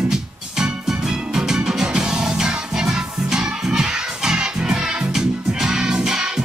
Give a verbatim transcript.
(no speech)